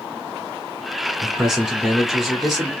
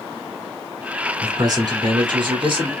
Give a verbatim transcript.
With present advantages or disadvantages.